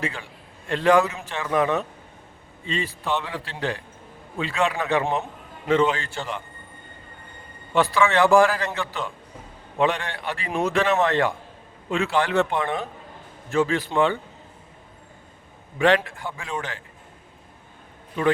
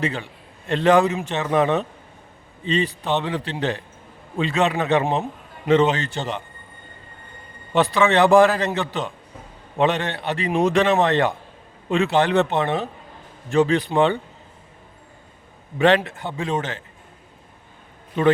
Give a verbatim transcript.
ികൾ എല്ലാവരും ചേർന്നാണ് ഈ സ്ഥാപനത്തിൻ്റെ ഉദ്ഘാടന കർമ്മം നിർവഹിച്ചത്. വസ്ത്രവ്യാപാര രംഗത്ത് വളരെ അതിനൂതനമായ ഒരു കാൽവെപ്പാണ് ജോബി സ്മാൾ ബ്രാൻഡ് ഹബിലൂടെ